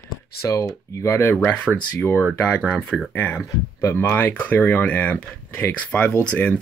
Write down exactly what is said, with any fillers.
So you got to reference your diagram for your amp, but my Clarion amp takes five volts in,